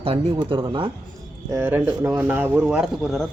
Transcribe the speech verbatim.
தண்ணி ஊற்றுறதுனா ரெண்டு நம்ம நான் ஒரு வாரத்துக்கு ஒரு தடவை